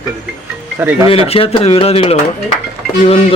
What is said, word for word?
sir, ಈಗ ಕ್ಷೇತ್ರದ ವಿರೋಧಿಗಳು ಈ ಒಂದು